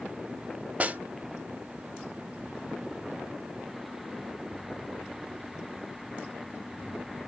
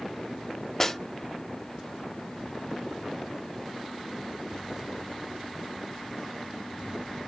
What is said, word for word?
(no speech)